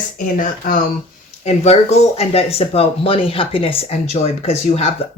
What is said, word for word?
in a, um in Virgo, and that is about money, happiness and joy, because you have